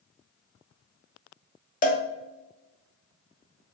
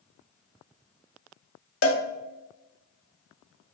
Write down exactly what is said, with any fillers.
(no speech)